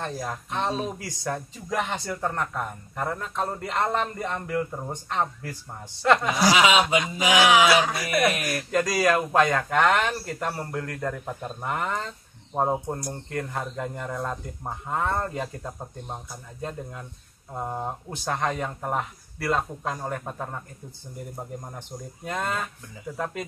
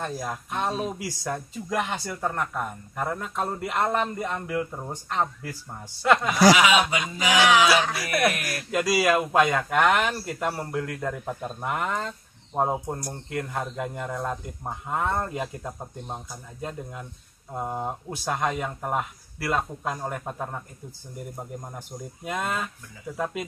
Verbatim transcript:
saya kalau hmm. bisa juga hasil ternakan, karena kalau di alam diambil terus habis mas. Nah, benar nih. Jadi ya upayakan kita membeli dari peternak, walaupun mungkin harganya relatif mahal, ya kita pertimbangkan aja dengan uh, usaha yang telah dilakukan oleh peternak itu sendiri bagaimana sulitnya. Ya, tetapi